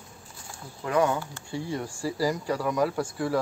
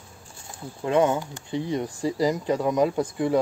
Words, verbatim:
Donc voilà, hein, écrit C M cadre à mâle parce que la